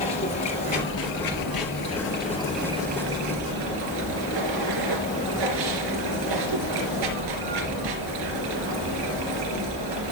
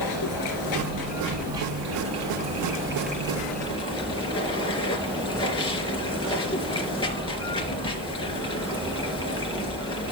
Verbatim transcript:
(no speech)